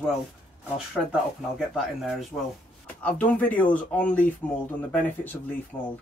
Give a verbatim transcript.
well, and I'll shred that up and I'll get that in there as well. I've done videos on leaf mould and the benefits of leaf mould,